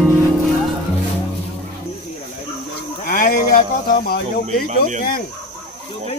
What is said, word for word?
Ai có thơ mời vô ký trước nha.